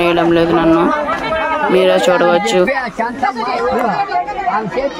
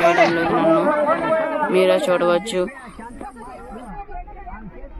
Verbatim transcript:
చేయడం లేదు నన్ను మీరే చూడవచ్చు.